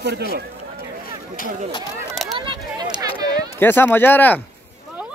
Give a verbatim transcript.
कैसा मजा आ रहा?